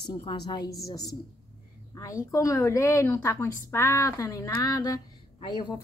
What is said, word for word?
assim, com as raízes assim. Aí, como eu olhei, não tá com espátula nem nada, aí eu vou